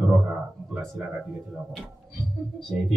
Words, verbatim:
Sɔrɔ ka place la ka di la quoi. J'ai été